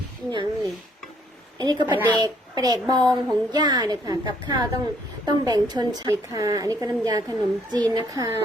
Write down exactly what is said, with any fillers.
อย่างนี้อันนี้ก็ปลาเด็กปลาเด็กบองของย่าเลยค่ะกับข้าวต้องต้องแบ่งชนชายค่ะอันนี้ก็น้ำยาขนมจีนนะคะ